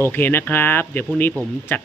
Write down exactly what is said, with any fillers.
โอเคนะครับเดี๋ยวพรุ่งนี้ผมจัด